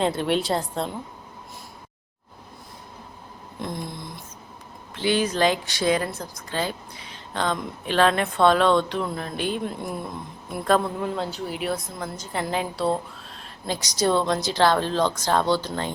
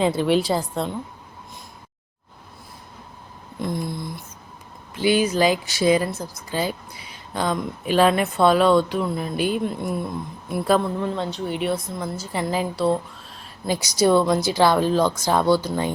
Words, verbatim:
నేను రివీల్ చేస్తాను. Please like, share and subscribe. ఇలానే ఫాలో అవుతూ ఉండండి. ఇంకా ముందు ముందు మంచి వీడియోస్, మంచి కంటెంట్తో నెక్స్ట్ మంచి ట్రావెల్ వ్లాగ్స్ రాబోతున్నాయి.